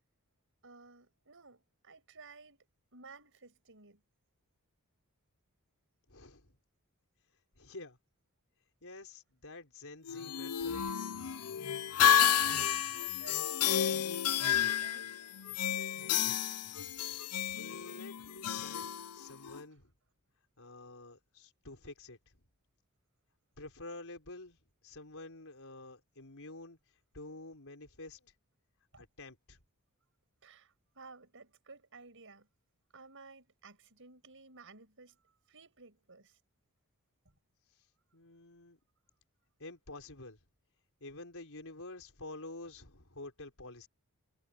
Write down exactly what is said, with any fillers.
Uh, no, I tried manifesting it. Yeah, yes, that Gen Z method. Yeah, usually it takes a long time. Let me send someone uh, s- to fix it. Preferable someone uh, immune to manifest attempt. Wow, that's good idea. I might accidentally manifest free breakfast. Hmm, impossible. Even the universe follows hotel policy.